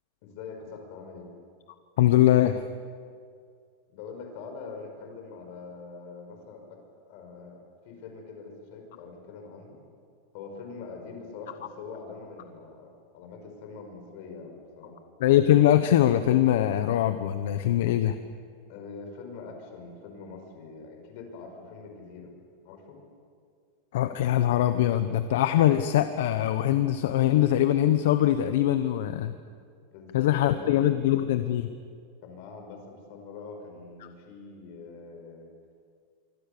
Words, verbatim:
ازيك يا سحت عامل ايه؟ الحمد لله. بقول لك تعالى نتكلم على مثلا أك... آه في فيلم كده لسه شايفه، تعالى نتكلم عنه. هو فيلم قديم بصراحة، بس هو علامة من آه علامات السينما المصرية يعني بصراحة. ايه، فيلم اكشن ولا فيلم رعب ولا فيلم ايه ده؟ آه فيلم أكشن، فيلم مصري، أكيد أنت عارفه، فيلم الجزيرة. عارفه؟ آه، يا نهار ابيض، ده بتاع احمد السقا وهند ص... هند تقريبا، هند صبري تقريبا، وكذا بالظبط، حد اه. جامد جدا فيه. كان معاهم باسم سمرة، كان في آه